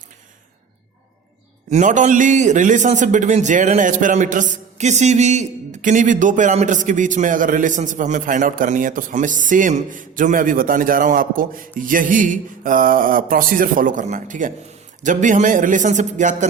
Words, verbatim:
Not only relationship between Z and H parameters, किसी भी किन्हीं भी दो पैरामीटर्स के बीच में अगर रिलेशनशिप हमें फाइंड आउट करनी है तो हमें सेम जो मैं अभी बताने जा रहा हूं आपको यही प्रोसीजर फॉलो करना है, ठीक है। जब भी हमें रिलेशनशिप ज्ञात करनी